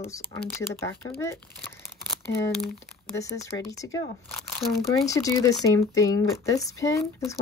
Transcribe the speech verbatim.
onto the back of it, and this is ready to go. So I'm going to do the same thing with this pin. This